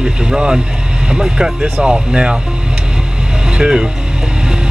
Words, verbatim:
Get to run. I'm gonna cut this off now too.